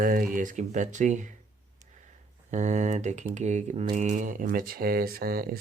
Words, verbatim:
ये इसकी बैटरी देखेंगे, नई एम एच है।